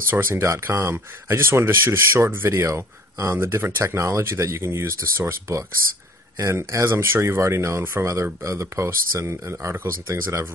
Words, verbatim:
sourcing dot com, I just wanted to shoot a short video on the different technology that you can use to source books. And as I'm sure you've already known from other other posts and, and articles and things that I've